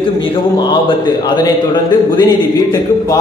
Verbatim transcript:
மிகவும் ஆபத்து. அதனைத் தொடர்ந்து உதயநிதி வீட்டுக்கு